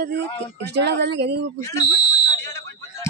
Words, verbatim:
status डालने गए थे वो पूछती